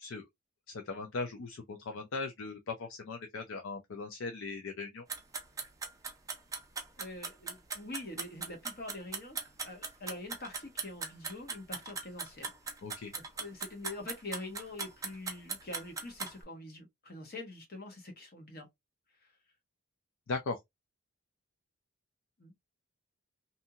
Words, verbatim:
ce cet avantage ou ce contre-avantage de pas forcément les faire dire en présentiel les les réunions? Heu, oui, il y a des la plupart des réunions, heu, alors il y a une partie qui est en visio, une partie en présentiel. OK. Heu, c'est mais en fait, les réunions les plus qui arrivent le plus, c'est ceux qui sont en visio. Présentiel, justement, c'est ceux qui sont bien. D'accord. Mmh.